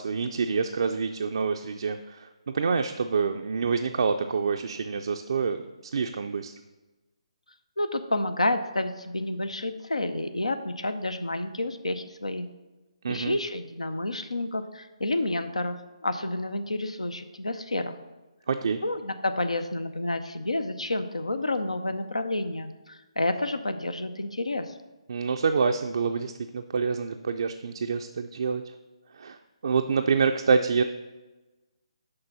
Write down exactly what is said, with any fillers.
интерес к развитию в новой среде. Ну, понимаешь, чтобы не возникало такого ощущения застоя слишком быстро. Ну, тут помогает ставить себе небольшие цели и отмечать даже маленькие успехи свои. Ищи Мгм. еще единомышленников или менторов, особенно в интересующих тебя сферах. Окей. Ну, иногда полезно напоминать себе, зачем ты выбрал новое направление. Это же поддерживает интерес. Ну, согласен, было бы действительно полезно для поддержки интереса так делать. Вот, например, кстати,